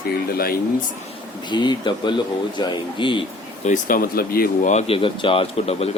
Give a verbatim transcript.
Field lines भी double हो जाएंगी। तो इसका मतलब ये हुआ कि अगर चार्ज को डबल